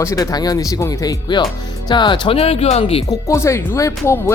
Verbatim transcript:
거실에 당연히 시공이 돼 있고요. 자, 전열 교환기 곳곳에 유에프오 모양